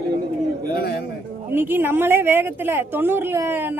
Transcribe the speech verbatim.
இன்னைக்கு நம்மளே வேகத்துல தொண்ணூறுல